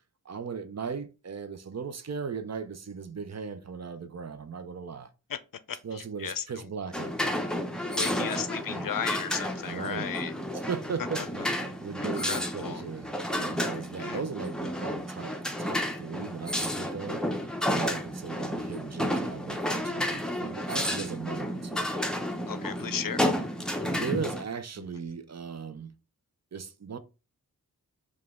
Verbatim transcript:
I went at night, and it's a little scary at night to see this big hand coming out of the ground. I'm not going to lie. Especially when yes. it's pitch black. Maybe a sleeping giant or something, right? Okay, please share. There is actually, um, it's one.